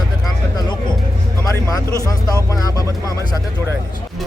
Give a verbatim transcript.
સાથે કામ કરતા લોકો, અમારી માતૃ સંસ્થાઓ પણ આ બાબતમાં અમારી સાથે જોડાયેલી છે.